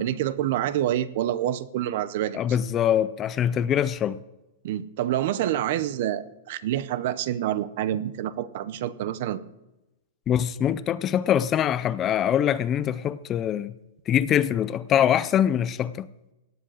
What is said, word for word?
بانيه كده كله عادي وايه ولا غواصه كله مع الزبادي اه مثلا؟ بالظبط عشان التتبيله تشربه. مم. طب لو مثلا لو عايز اخليه حراق سنه ولا حاجه، ممكن احط عليه شطه مثلا؟ بص ممكن تحط شطه، بس انا حابب اقول لك ان انت تحط تجيب فلفل وتقطعه احسن من الشطه.